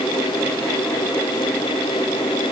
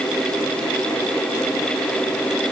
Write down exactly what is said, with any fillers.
(no speech)